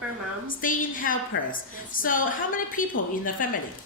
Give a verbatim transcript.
For mom. Stay-in helpers. Yes, so how many people in the family?